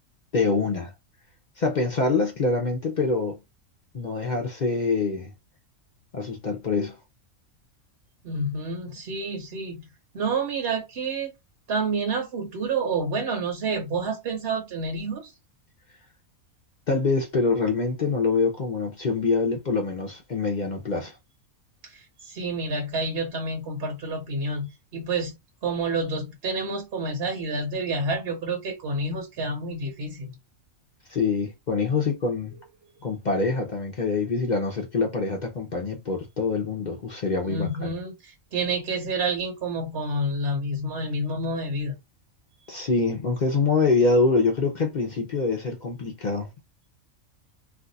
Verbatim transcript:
de una. O sea, pensarlas claramente, pero no dejarse asustar por eso. Ujú, sí, sí. No, mira que también a futuro, o bueno, no sé, ¿vos has pensado tener hijos? Tal vez, pero realmente no lo veo como una opción viable, por lo menos en mediano plazo. Sí, mira, acá y yo también comparto la opinión. Y pues como los dos tenemos como esas ideas de viajar, yo creo que con hijos queda muy difícil. Sí, con hijos y con, con pareja también quedaría difícil, a no ser que la pareja te acompañe por todo el mundo. Uf, sería muy bacano. Ujú, tiene que ser alguien como con la misma, el mismo modo de vida. Sí, aunque es un modo de vida duro, yo creo que al principio debe ser complicado.